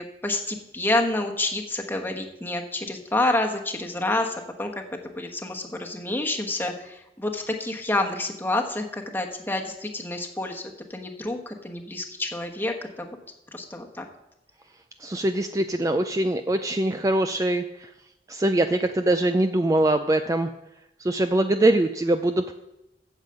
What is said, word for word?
постепенно учиться говорить "нет" через два раза, через раз, а потом как бы это будет само собой разумеющимся. Вот в таких явных ситуациях, когда тебя действительно используют, это не друг, это не близкий человек, это вот просто вот так вот. Слушай, действительно, очень очень хороший совет. Я как-то даже не думала об этом. Слушай, благодарю тебя, буду